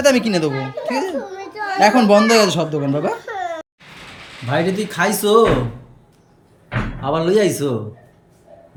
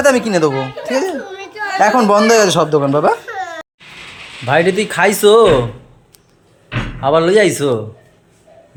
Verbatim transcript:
আমি কিনে দেবো, ঠিক আছে? এখন বন্ধ হয়ে গেছে সব দোকান। বাবা ভাইটি তুই খাইছো আবার লই আইছো?